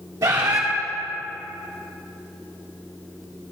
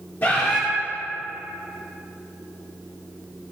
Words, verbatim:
(no speech)